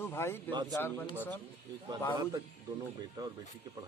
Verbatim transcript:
भाई बेरोजगार बनी सन, दोनों बेटा और बेटी के पढ़ाई